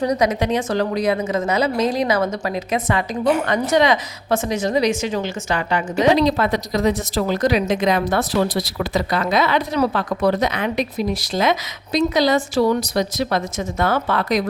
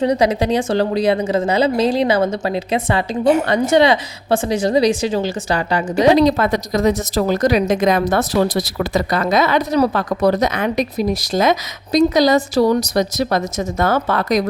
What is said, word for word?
தனித்தனியாக சொல்ல முடியாதுங்கிறதுனால மேலேயும் நான் வந்து பண்ணியிருக்கேன். ஸ்டார்டிங் போம் அஞ்சரை பர்சன்டேஜ்லேருந்து வேஸ்டேஜ் உங்களுக்கு ஸ்டார்ட் ஆகுது. நீங்கள் பார்த்துட்டு இருக்கிறது ஜஸ்ட் உங்களுக்கு ரெண்டு கிராம் தான் ஸ்டோன்ஸ் வச்சு கொடுத்துருக்காங்க. அடுத்து நம்ம பார்க்க போகிறது ஆன்டிக் ஃபினிஷில் பிங்க் கலர் ஸ்டோன்ஸ் வச்சு பதிச்சது தான். பார்க்க எவ்வளோ